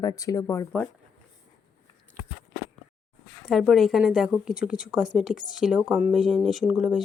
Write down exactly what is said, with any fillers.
পাচ্ছিল পরপর। তারপর এখানে দেখো কিছু কিছু কসমেটিক্স ছিল, কম্বিনেশনগুলো বেশ